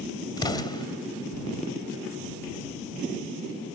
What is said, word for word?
(no speech)